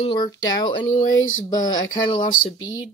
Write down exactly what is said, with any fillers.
worked out anyways, but I kind of lost a bead.